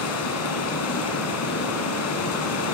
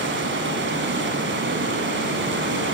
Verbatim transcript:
(no speech)